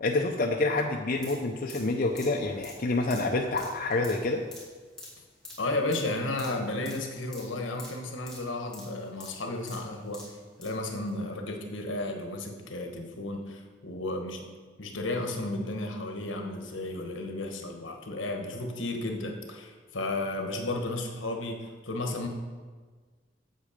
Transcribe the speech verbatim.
انت شفت قبل كده حد كبير مدمن سوشيال ميديا وكده؟ يعني احكي لي مثلا قابلت حاجه زي كده. اه يا باشا، يعني انا بلاقي ناس كتير والله. يعني انا ممكن مثلا انزل اقعد مع اصحابي مثلا على القهوه، الاقي مثلا راجل كبير قاعد وماسك تليفون، ومش مش دريان اصلا من الدنيا اللي حواليه عامله ازاي ولا ايه اللي بيحصل، وعلى طول قاعد بشوفه كتير جدا. فبشوف برضه ناس صحابي طول مثلا